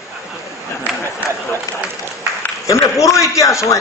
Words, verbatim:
એમને પૂરો ઇતિહાસ હોય